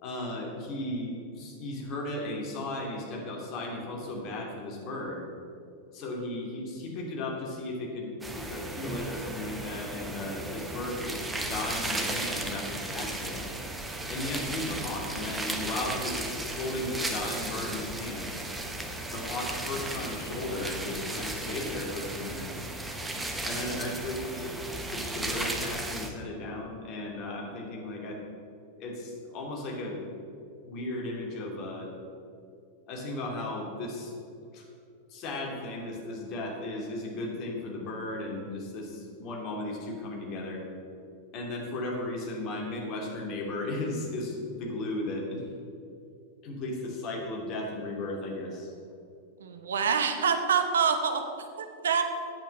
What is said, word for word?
uh, he he's heard it and he saw it and he stepped outside and he felt so bad for this bird. So he, he, he picked it up to see if it could feel it and uh, the bird died and that's accident. And he had to leave the hawk and while it was holding the sky, the bird was leaving. The hawk's first time it told her it was kind of stay there. And then eventually the bird attacked and set it down. And uh, I'm thinking like I, it's almost like a weird image of uh, I was thinking about how this sad thing, this this death is is a good thing for the bird, and just this one moment, these two coming together. And then for whatever reason, my Midwestern neighbor is is the glue that completes this cycle of death and rebirth, I guess. Wow.